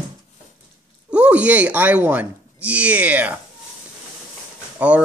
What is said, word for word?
Ooh, yay, I won. Yeah. All right.